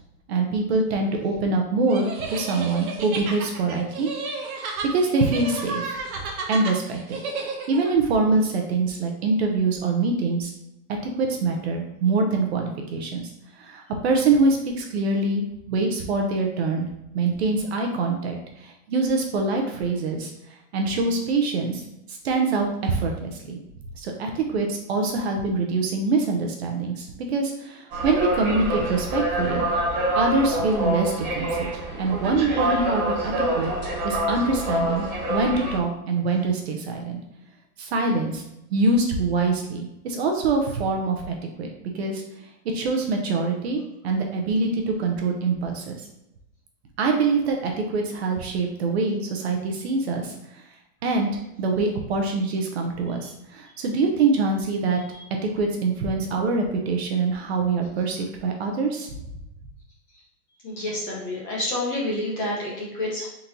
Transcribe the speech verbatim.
And people tend to open up more to someone who behaves politely because they feel safe and respected. Even in formal settings like interviews or meetings, etiquettes matter more than qualifications. A person who speaks clearly, waits for their turn, maintains eye contact, uses polite phrases, and shows patience stands out effortlessly. So, etiquettes also help in reducing misunderstandings because when we communicate respectfully, others feel less defensive. And one important part of etiquette is understanding when to talk and when to stay silent. Silence, used wisely, is also a form of etiquette because it shows maturity and the ability to control impulses. I believe that etiquettes help shape the way society sees us and the way opportunities come to us. So, do you think, Jansi, that etiquettes influence our reputation and how we are perceived by others? Yes, Tanvir. I strongly believe that etiquette